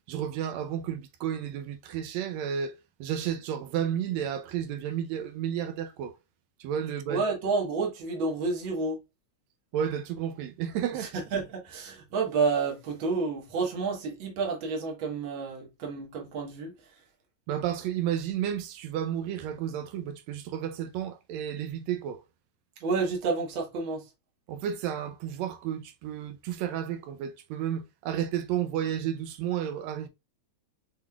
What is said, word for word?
je reviens avant que le Bitcoin est devenu très cher, euh, j'achète genre vingt mille et après je deviens millia- milliardaire quoi. Tu vois le bail? Ouais, toi en gros, tu vis dans ReZero. Ouais, t'as tout compris. Ouais, bah, poto, franchement, c'est hyper intéressant comme, euh, comme, comme point de vue. Bah parce que imagine, même si tu vas mourir à cause d'un truc, bah tu peux juste reverser le temps et l'éviter quoi. Ouais, juste avant que ça recommence. En fait, c'est un pouvoir que tu peux tout faire avec en fait. Tu peux même arrêter le temps, voyager doucement et arrêter